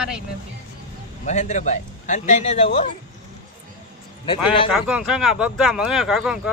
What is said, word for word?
મહેન્દ્રભાઈ હંતાઈને જાવ નથી કાકો ખંગા બગ્ગા મંગે કાકો